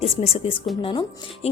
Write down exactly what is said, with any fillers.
కిస్మిస్ తీసుకుంటున్నాను.